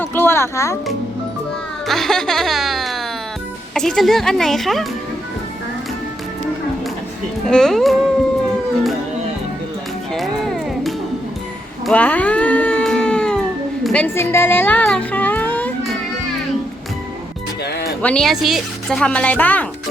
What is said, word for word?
กลัวเหรอคะอาทิตย์จะเลือกอันไหนคะโอ้ว้าวเป็นซินเดอเรลล่าเหรอคะวันนี้อาชิจะทำอะไรบ้าง